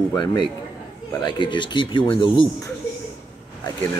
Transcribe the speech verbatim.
move I make, but I can just keep you in the loop. I can